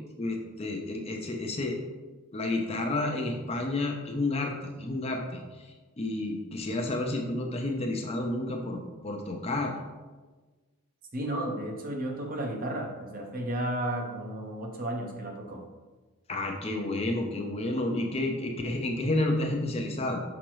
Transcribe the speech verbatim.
Este, el- ese, ese, la guitarra en España es un arte, es un arte. Y quisiera saber si tú no te has interesado nunca por, por tocar. Sí, no, de hecho yo toco la guitarra desde hace ya como ocho años que la toco. Ah, qué bueno, qué bueno. ¿Y qué, qué- qué- en qué género te has especializado?